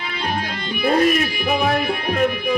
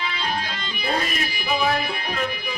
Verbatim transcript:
এই সবাই